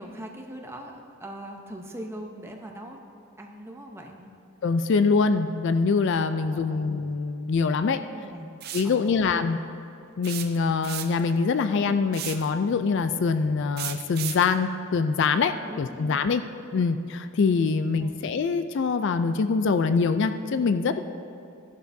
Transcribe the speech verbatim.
dùng hai cái thứ đó, ờ, thường xuyên luôn để mà nấu ăn, đúng hông bạn? Thường xuyên luôn, gần như là mình dùng nhiều lắm ấy. Ừm. Ví dụ như là mình, ờ nhà mình thì rất là hay ăn mấy cái món ví dụ như là sườn, ờ, sườn rang sườn rán ấy, kiểu, sườn rán đi, ừm, thì mình sẽ cho vào nồi chiên không dầu là nhiều nha, chứ mình rất